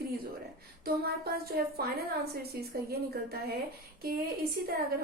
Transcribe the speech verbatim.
Increase हो रहा है। तो हमारे पास जो है फाइनल आंसर इस चीज का ये निकलता है कि इसी तरह अगर